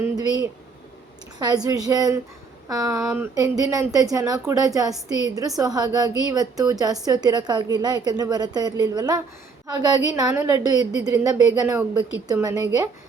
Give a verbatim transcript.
ಬಂದ್ವಿ. As usual ಎಂದಿನಂತೆ ಜನ ಕೂಡ ಜಾಸ್ತಿ ಇದ್ದರು. ಸೊ ಹಾಗಾಗಿ ಇವತ್ತು ಜಾಸ್ತಿ ಹೊತ್ತಿರೋಕ್ಕಾಗಲಿಲ್ಲ, ಯಾಕೆಂದರೆ ಬರುತ್ತಾ ಇರಲಿಲ್ವಲ್ಲ. ಹಾಗಾಗಿ ನಾನು ಲಡ್ಡು ಇದ್ದಿದ್ದರಿಂದ ಬೇಗನೆ ಹೋಗಬೇಕಿತ್ತು ಮನೆಗೆ.